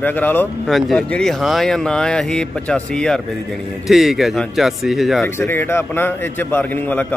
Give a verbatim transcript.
करा लो हाँ जी जी हाँ या ना असी पचासी हजार रुपए की देनी है। ठीक है जी पचासी हजार रेट अपना, बार्गेनिंग वाला